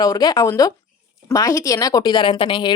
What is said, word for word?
ಅವ್ರಿಗೆ ಆ ಒಂದು ಮಾಹಿತಿಯನ್ನ ಕೊಟ್ಟಿದ್ದಾರೆ ಅಂತಾನೆ ಹೇಳಿ